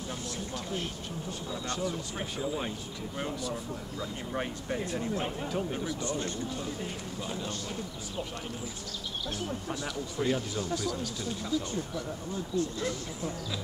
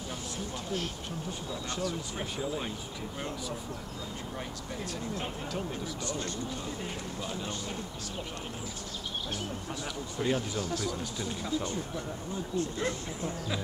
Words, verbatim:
Surely special age to well, software range rates beds anyway. He told me the story one time. Right now. And that all but he had his own business, didn't he?